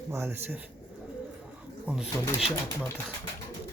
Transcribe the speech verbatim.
Maalesef. Onu sonra işe atmadık.